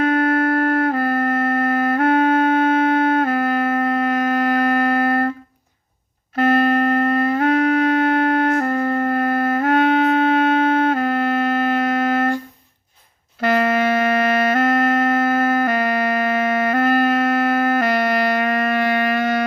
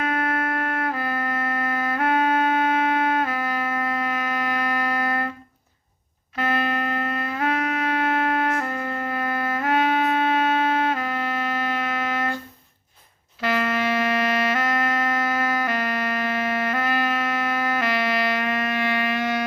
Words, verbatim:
(no speech)